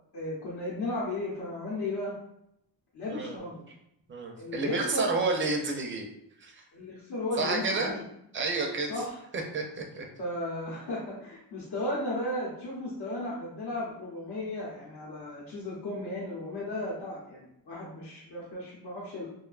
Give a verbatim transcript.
آه، كنا بنلعب ايه، فعملنا ايه بقى؟ لعبة مم. الشطرنج. مم. اللي اللي بيخسر يخسر، هو اللي ينزل يجيب. اللي يخسر هو اللي صح ينزل كده؟ يجيب. ايوه كده. صح. ف مستوانا بقى، تشوف مستوانا احنا بنلعب اربعمية يعني على تشيز دوت كوم، يعني اربعمية ده تعب، يعني واحد مش بيعرف، ما بيعرفش يلعب.